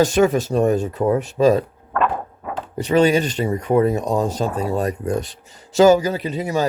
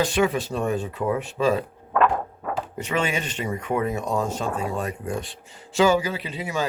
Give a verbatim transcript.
Surface noise, of course, but it's really interesting recording on something like this. So I'm going to continue my